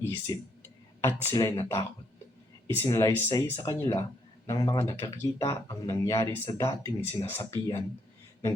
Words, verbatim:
isip at sila'y natakot. Isinalaysay sa kanila ng mga nakakita ang nangyari sa dating sinasapian ng